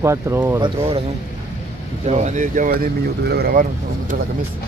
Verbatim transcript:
Cuatro horas. Cuatro horas, ¿no? Ya va a venir, ya va a venir mi youtuber a grabar, vamos a mostrar la camisa.